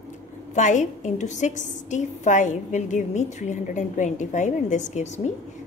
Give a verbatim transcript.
five into sixty-five will give me three hundred twenty-five, and this gives me